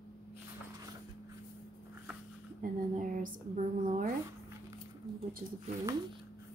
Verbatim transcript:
And then there's Broomlore, which is blue.